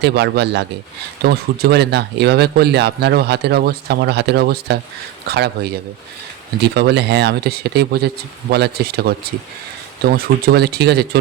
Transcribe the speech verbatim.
হাতে বারবার লাগে। তখন সূর্য বলে, না এভাবে করলে আপনারও হাতের অবস্থা আমারও হাতের অবস্থা খারাপ হয়ে যাবে। দীপা বলে, হ্যাঁ আমি তো সেটাই বোঝাচ্ছি বলার চেষ্টা করছি। তখন সূর্য বলে, ঠিক আছে চলো